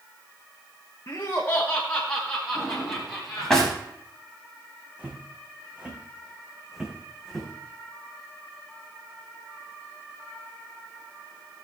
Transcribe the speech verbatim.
(no speech)